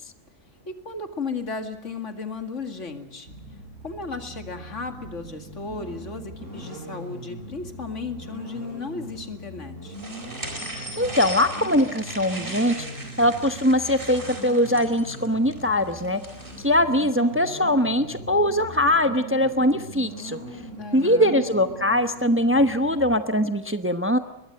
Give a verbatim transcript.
E quando a comunidade tem uma demanda urgente, como ela chega rápido aos gestores ou às equipes de saúde, principalmente onde não existe internet? Então, a comunicação urgente, ela costuma ser feita pelos agentes comunitários, né? Que avisam pessoalmente ou usam rádio e telefone fixo. Líderes locais também ajudam a transmitir demanda